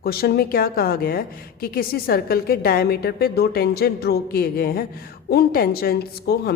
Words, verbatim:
question में क्या कहा गया है कि किसी सर्कल के डायमीटर पे दो टेंजेंट ड्रॉ किए गए हैं, उन टेंजेंट्स को हम